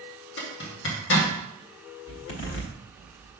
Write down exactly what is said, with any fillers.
(no speech)